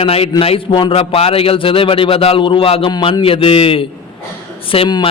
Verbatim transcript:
Night nice போன்ற பாறைகள் சிதைவடைவதால் உருவாகும் மண் எது? செம்மண்.